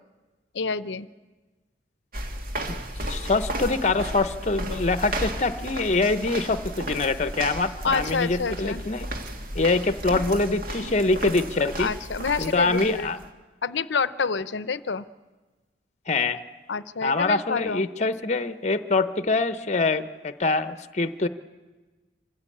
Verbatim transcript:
AI দিয়ে। Short story কারো short story লেখার চেষ্টা কি এআই দিয়ে সব কিছু জেনারেটর কে আমার আমি নিজে থেকে লিখি নাই, এআই কে প্লট বলে দিচ্ছি, সে লিখে দিচ্ছে আর কি। আচ্ছা কিন্তু আমি আপনি প্লটটা বলছেন তাই তো? হ্যাঁ। আচ্ছা আমার আসলে ইচ্ছা হয়েছিল এই প্লটটিকে একটা স্ক্রিপ্ট